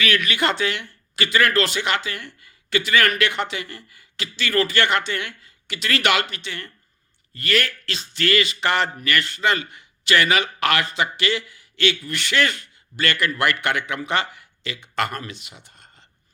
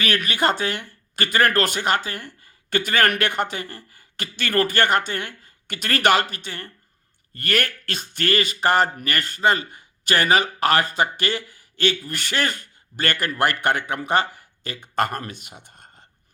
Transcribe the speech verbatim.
इडली खाते हैं, कितने डोसे खाते हैं, कितने अंडे खाते हैं, कितनी रोटियां खाते हैं, कितनी दाल पीते हैं। ये इस देश का नेशनल चैनल आज तक के एक विशेष ब्लैक एंड व्हाइट कार्यक्रम का एक अहम हिस्सा था।